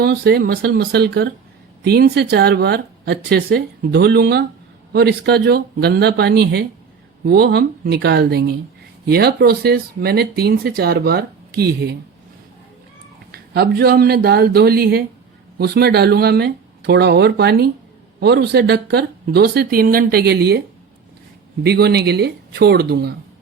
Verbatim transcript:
से muscle muscle कर तीन से चार बार अच्छे से धो लूँगा और इसका जो गंदा पानी है वो हम निकाल देंगे। यह प्रोसेस मैंने तीन से चार बार की है। अब जो हमने दाल धो ली है उसमें डालूंगा मैं थोड़ा और पानी और उसे ढककर दो से तीन घंटे के लिए भिगोने के लिए छोड़ दूंगा।